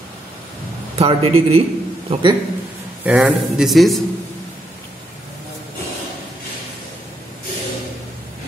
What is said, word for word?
thirty degree. Okay, and this is